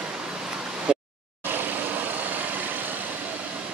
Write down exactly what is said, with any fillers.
(no speech)